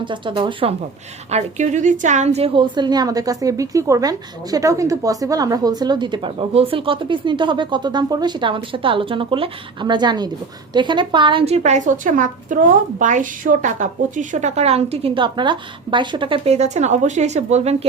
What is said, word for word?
পঞ্চাশটা দেওয়া সম্ভব। আর কেউ যদি চান যে হোলসেল নিয়ে আমাদের কাছ থেকে বিক্রি করবেন সেটাও কিন্তু পসিবল, আমরা হোলসেলও দিতে পারবো। হোলসেল কত পিস নিতে হবে, কত দাম পড়বে সেটা আমাদের সাথে আলোচনা করলে আমরা জানিয়ে দেবো। তো এখানে পার আংটির প্রাইস হচ্ছে মাত্র বাইশশো টাকা। পঁচিশশো টাকার আংটি কিন্তু আপনারা বাইশশো টাকায় পেয়ে যাচ্ছেন। অবশ্যই এসে বলবেন